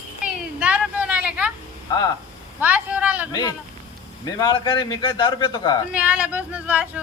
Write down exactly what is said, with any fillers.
दारू पिऊन आले का? हा वास येऊन राहिला तुम्हाला. मी माळ करे मी काय दारू पितो का? तुम्ही आल्यापासूनच वास